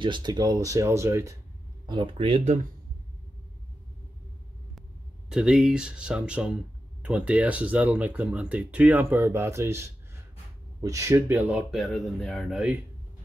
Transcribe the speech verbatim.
just take all the cells out and upgrade them to these Samsung twenty S's. That'll make them into two amp hour batteries, which should be a lot better than they are now.